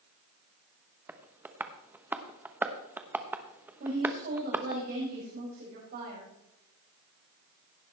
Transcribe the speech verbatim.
When you stole the bloody Yankee smokes at your fire.